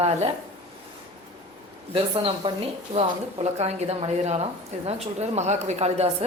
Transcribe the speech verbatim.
அதில் தரிசனம் பண்ணி இவ வந்து புலக்காங்கிதம் அடைகிறாளாம். இதுதான் சொல்கிறார் மகாகவி காளிதாசர்.